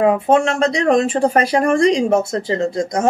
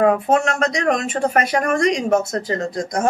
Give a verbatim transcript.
Phone number দিয়ে রঙিন সুতা ফ্যাশন হাউসে ইনবক্সে চলে যেতে হবে।